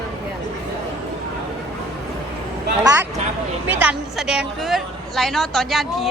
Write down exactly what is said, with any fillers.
ปักพี่ดันแสดงคือไรนอตอนย่านผี